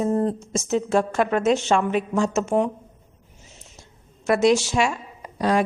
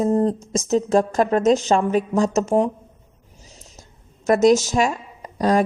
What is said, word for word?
स्थित गख्खर प्रदेश सामरिक महत्वपूर्ण प्रदेश है।